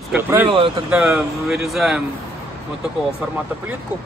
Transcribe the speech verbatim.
Как правило, когда вырезаем вот такого формата плитку,